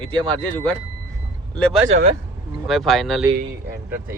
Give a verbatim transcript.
ત્યાં મારજે જુગાડ. એટલે બસ હવે અમે ફાઇનલી એન્ટર થઈ